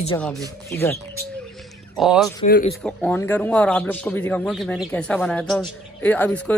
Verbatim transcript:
जगह पे इधर, और फिर इसको ऑन करूँगा और आप लोग को भी दिखाऊंगा कि मैंने कैसा बनाया था। अब इसको